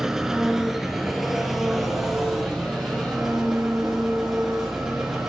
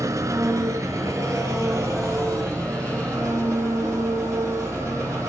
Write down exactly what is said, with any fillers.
(no speech)